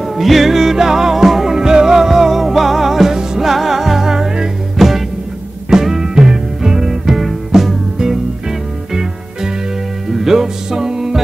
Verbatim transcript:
You don't know what it's like. Love some